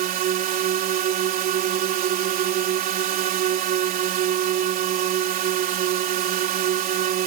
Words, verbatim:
(no speech)